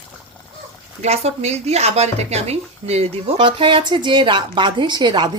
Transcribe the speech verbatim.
Glass of milk দিয়ে আবার এটাকে আমি নেড়ে দিব। কথায় আছে যে বাঁধে সে রাধে।